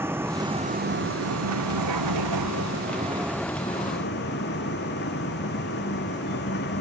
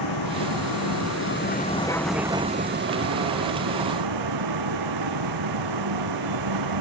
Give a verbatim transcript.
(no speech)